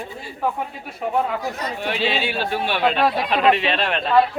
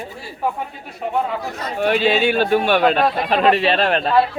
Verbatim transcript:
তখন কিন্তু সবার আকর্ষণ